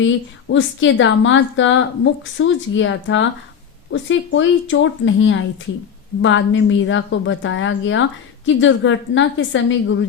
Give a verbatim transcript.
भी उसके दामाद का मुख सूज गया था, उसे कोई चोट नहीं आई थी। बाद में मीरा को बताया गया कि दुर्घटना के समय गुरु